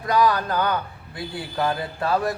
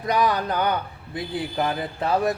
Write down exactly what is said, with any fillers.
प्राणा विधि कर्तव्य